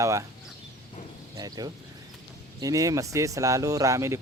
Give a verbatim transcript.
Nah itu ini masjid selalu ramai di